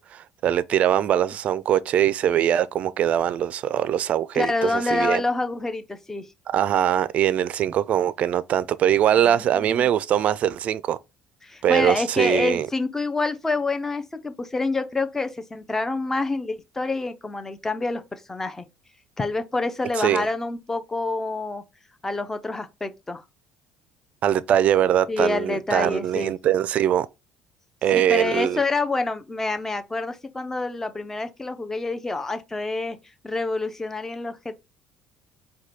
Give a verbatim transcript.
O sea, le tiraban balazos a un coche y se veía cómo quedaban los, oh, los Claro, agujeritos donde así daban bien. los agujeritos, sí. Ajá, y en el cinco como que no tanto, pero igual las- a mí me gustó más el cinco, Bueno, pero es que el sí, cinco igual fue bueno eso que pusieron, yo creo que se centraron más en la historia y como en el cambio de los personajes. Tal vez por eso le sí, bajaron un poco a los otros aspectos. al detalle, ¿verdad? Sí, al Tan, detalle, tan sí. intensivo. Sí, pero eso El, era bueno, me, me acuerdo así cuando la primera vez que lo jugué yo dije, oh, esto es revolucionario en los G T A.